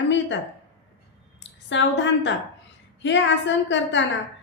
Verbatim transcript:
मिळतात। सावधानता, हे आसन करताना